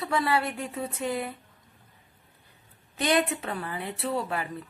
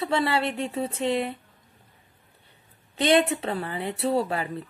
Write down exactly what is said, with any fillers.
બનાવી દીધું છે. તે જ પ્રમાણે જુઓ બાળ મિત્રો,